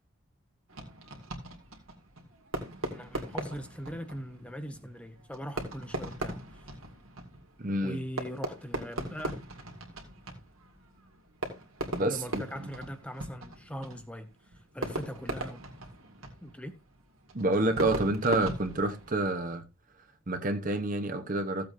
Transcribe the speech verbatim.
انا من محافظه الاسكندريه لكن جامعتي في اسكندريه، فبروح كل شويه وبتاع. امم ورحت الغردقه زي ما بس قلت لك، قعدت في الغردقه بتاع مثلا شهر واسبوعين، فلفتها كلها. قلت ليه؟ بقول لك اه، طب انت كنت رحت آه، مكان تاني يعني او كده، جربت